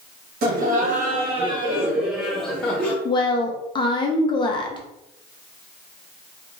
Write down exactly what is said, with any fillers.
Well, I'm glad.